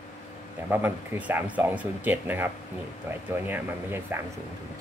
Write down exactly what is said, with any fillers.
แต่ว่ามันคือสามสองศูนย์เจ็ดนะครับนี่ตัวตัวเนี้ยมันไม่ใช่สามศูนย์ศูนย์